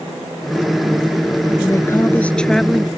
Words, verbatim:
The car was traveling